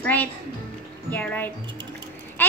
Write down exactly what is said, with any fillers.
Right? Yeah, right.